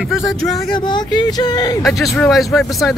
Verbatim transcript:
There's a Dragon Ball keychain! I just realized right beside